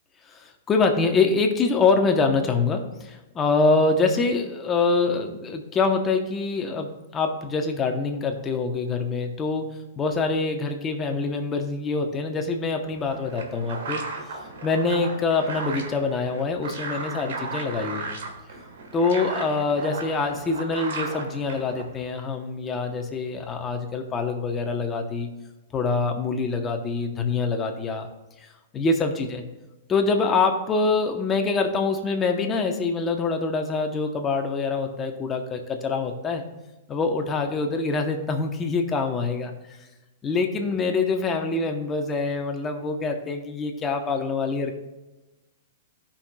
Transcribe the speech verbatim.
कोई बात नहीं है। ए एक चीज़ और मैं जानना चाहूँगा अ, जैसे अ, क्या होता है कि अब आप जैसे गार्डनिंग करते होगे घर में, तो बहुत सारे घर के फैमिली मेंबर्स ये होते हैं ना, जैसे मैं अपनी बात बताता हूँ आपको। मैंने एक अपना बगीचा बनाया हुआ है, उसमें मैंने सारी चीज़ें लगाई हुई हैं। तो अ, जैसे आज सीज़नल जो सब्जियाँ लगा देते हैं हम, या जैसे अ, आजकल पालक वगैरह लगा दी, थोड़ा मूली लगा दी, धनिया लगा दिया, ये सब चीज़ें। तो जब आप मैं क्या करता हूँ उसमें, मैं भी ना ऐसे ही मतलब थोड़ा-थोड़ा सा जो कबाड़ वगैरह होता है, कूड़ा क कचरा होता है, वो उठा के उधर गिरा देता हूँ कि ये काम आएगा। लेकिन मेरे जो फैमिली मेंबर्स हैं, मतलब वो कहते हैं कि ये क्या पागलों वाली हर